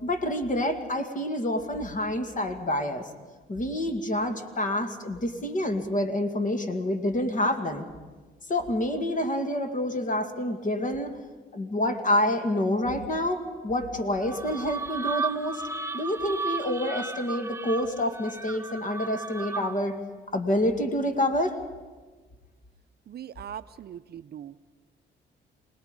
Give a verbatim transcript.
But regret, I feel, is often hindsight bias. We judge past decisions with information we didn't have then. So maybe the healthier approach is asking, given what I know right now, what choice will help me grow the most? Do you think we overestimate the cost of mistakes and underestimate our ability to recover? We absolutely do.